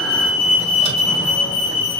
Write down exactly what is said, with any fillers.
(no speech)